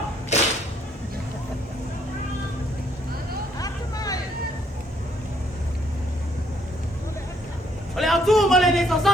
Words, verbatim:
Oleh aku boleh ni sosok.